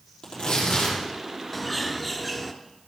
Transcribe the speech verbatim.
(no speech)